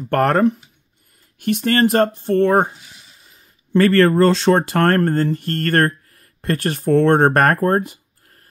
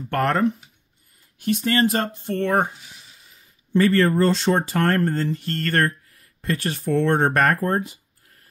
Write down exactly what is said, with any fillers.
bottom. He stands up for maybe a real short time, and then he either pitches forward or backwards.